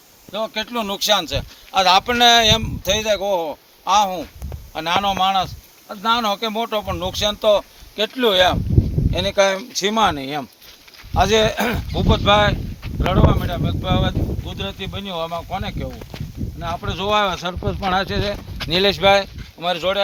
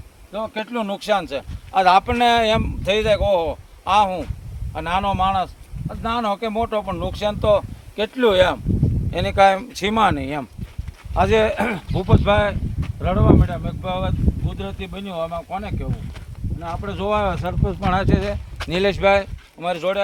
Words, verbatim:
જો કેટલું નુકસાન છે. આજ આપણને એમ થઈ જાય કે ઓહો આ હું નાનો માણસ, નાનો કે મોટો, પણ નુકસાન તો કેટલું એમ એની કાંઈ સીમા નહીં એમ. આજે ભૂપતભાઈ રડવા માંડ્યા. મેં હવે કુદરતી બન્યું, આમાં કોને કહેવું. અને આપણે જોવા આવ્યા સરપંચ પણ હાથે છે, નિલેશભાઈ અમારી જોડે